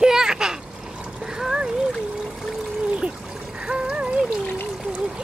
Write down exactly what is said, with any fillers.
Hi, Daisy. Hi, Daisy.